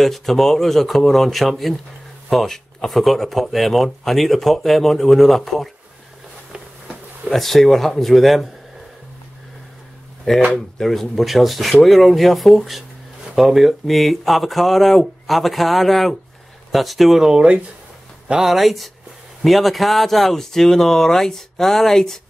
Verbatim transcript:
Tomatoes are coming on champion. Oh, I forgot to pot them on. I need to pot them onto another pot. Let's see what happens with them. Um, there isn't much else to show you around here, folks. Oh, me, me avocado, avocado, that's doing alright. Alright, me avocado's doing alright. Alright.